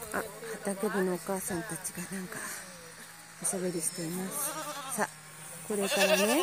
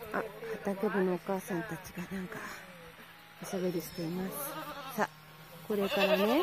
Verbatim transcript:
あ、畑部のお母さんたちがなんかおしゃべりしています。さあ、これからね、